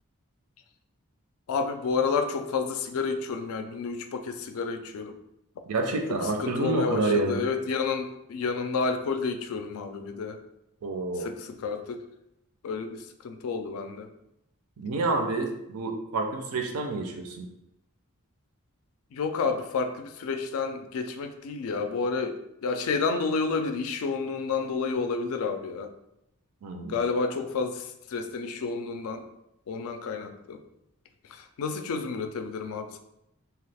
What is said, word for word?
Abi bu aralar çok fazla sigara içiyorum yani. Günde üç paket sigara içiyorum. Gerçekten Çok sıkıntı arttırdın mı o olmaya kadar başladı. yani? Evet, yanın, yanında alkol de içiyorum abi bir de. Sık Oo. sık artık. Öyle bir sıkıntı oldu bende. Niye abi? Bu farklı bir süreçten mi geçiyorsun? Yok abi, farklı bir süreçten geçmek değil ya. Bu ara ya şeyden dolayı olabilir. İş yoğunluğundan dolayı olabilir abi ya. Hmm. Galiba çok fazla stresten, iş yoğunluğundan, ondan kaynaklı. Nasıl çözüm üretebilirim abi?